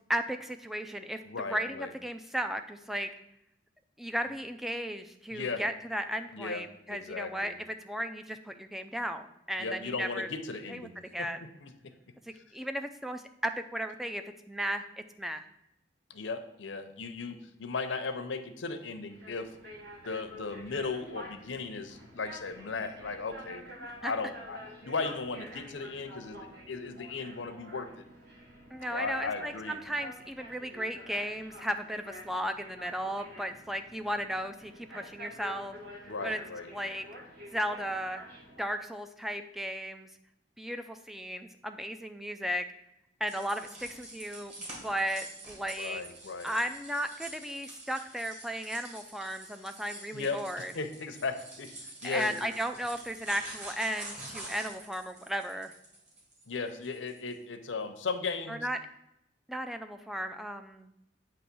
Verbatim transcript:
epic situation. If the Right, writing of the right. game sucked, it's like, you gotta be engaged to Yeah. get to that endpoint, Yeah, 'cause you know what? exactly. If it's boring, you just put your game down, and Yep, then you you don't wanna never get to the play with it ending. again. It's like, even if it's the most epic whatever thing, if it's meh, it's meh. Yep, yeah. You you you might not ever make it to the ending if the the middle or beginning is, like I said, meh, like, "Okay, I don't I do I even wanna get to the end 'cause is the is is the end gonna be worth it?" No, So I I know, I it's like, agree. sometimes even really great games have a bit of a slog in the middle, but it's like, you wanna know, so you keep pushing yourself, but Right, it's right. like Zelda, Dark Souls type games, beautiful scenes, amazing music, and a lot of it sticks with you, but, like, Right, right. I'm not gonna be stuck there playing Animal Farms unless I'm really Yep, bored. exactly. Yeah, And I don't know if there's an actual end to Animal Farm or whatever. Yes, yeah, it it it's, um some Or games not not Animal Farm, um